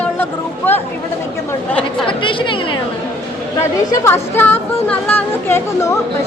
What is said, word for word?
Group ഇവിടെ നിൽക്കുന്നുണ്ട്. Expectation എങ്ങനെയാണ്? പ്രതീക്ഷ ഫസ്റ്റ് ഹാഫ് നല്ലതാണെന്ന് കേൾക്കുന്നു.